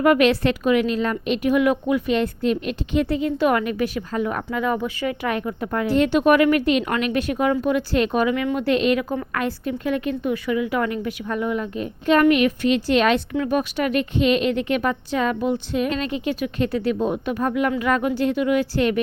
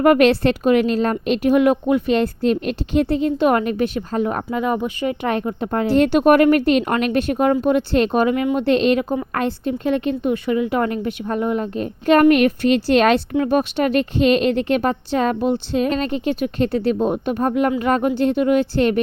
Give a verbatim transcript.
ভাবে সেট করে নিলাম। এটি হলো কুলফি আইসক্রিম। এটি খেতে কিন্তু অনেক বেশি ভালো, আপনারা অবশ্যই ট্রাই করতে পারেন। যেহেতু গরমের দিন, অনেক বেশি গরম পড়েছে, গরমের মধ্যে এরকম আইসক্রিম খেলে কিন্তু শরীরটা অনেক বেশি ভালো লাগে। আমি ফ্রিজে আইসক্রিমের বক্সটা রেখে এদিকে বাচ্চা বলছে নাকি কিছু খেতে দিব, তো ভাবলাম ড্রাগন যেহেতু রয়েছে